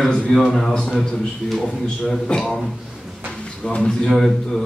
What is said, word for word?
Das wir ein Hausnetz, das wir offen gestellt haben. Es gab mit Sicherheit